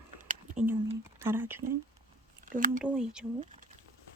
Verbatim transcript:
인형을 달아주는 용도이죠.